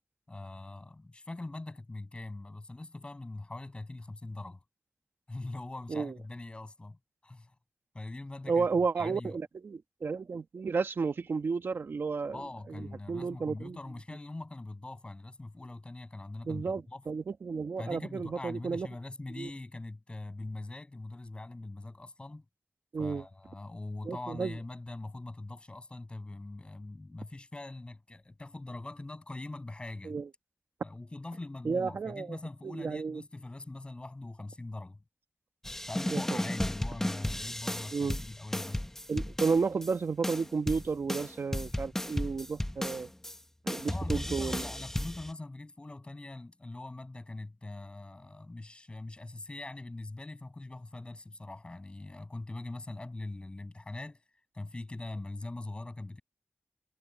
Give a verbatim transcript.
آه مش فاكر المادة كانت من كام، بس نقصت فيها من حوالي تلاتين ل خمسين درجة. اللي هو مش عارف مم. الدنيا ايه اصلا. فدي المادة هو كانت هو عموما عليه. الاعدادي الاعدادي كان فيه رسم وفيه كمبيوتر، اللي هو اه كان الحاجتين دول رسم كانوا كمبيوتر، دايما. والمشكلة ان هم كانوا بيتضافوا، يعني رسم في اولى وتانية كان عندنا كان بالظبط، بيتضاف. كان بيخش في المجموع. فدي انا كانت فاكر الفتره بتوقعني، دي كنا مادة شبه بناخد الرسم دي كانت آه، بالمزاج، المدرس بيعلم بالمزاج اصلا. ف مم. وطبعا هي مادة المفروض ما تضافش اصلا، انت ب... ما فيش فيها انك تاخد درجات انها تقيمك بحاجة وتضاف هي للمجموع. حاجه فجيت مثلا في اولى ديت يعني. نقصت في الرسم مثلا لوحده خمسين درجة. ساعات بتوقع عادي، اللي هو ما بقيت بره مم. التقدير الاولاني مثلا. كنا بناخد درس في الفتره دي كمبيوتر، ودرس مش عارف ايه، ونروح اه ديسك توب الكمبيوتر، لا وال- انا الكمبيوتر مثلا جيت في اولى وثانيه، اللي هو ماده كانت آه، مش مش اساسيه يعني بالنسبه لي، فما كنتش باخد فيها درس بصراحه. يعني كنت باجي مثلا قبل ال- الامتحانات، كان في كده ملزمه صغيره كانت